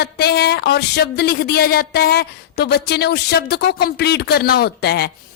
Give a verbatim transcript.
जाते हैं और शब्द लिख दिया जाता है तो बच्चे ने उस शब्द को कंप्लीट करना होता है।